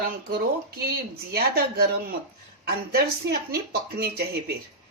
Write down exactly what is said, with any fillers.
गरम करो कि ज्यादा गरम मत, अंदर से अपनी पकनी चाहिए फिर।